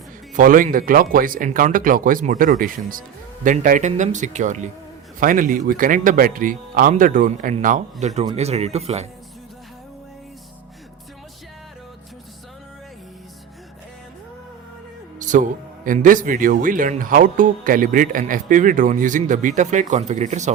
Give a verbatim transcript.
following the clockwise and counterclockwise motor rotations, then tighten them securely. Finally, we connect the battery, arm the drone, and now the drone is ready to fly. So, in this video we learned how to calibrate an F P V drone using the Betaflight configurator software.